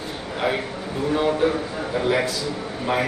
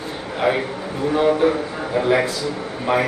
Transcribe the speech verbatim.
I do not relax my